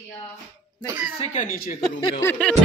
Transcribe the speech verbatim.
नहीं, इससे क्या नीचे करूँ मैं?